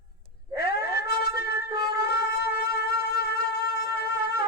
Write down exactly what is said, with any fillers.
(no speech)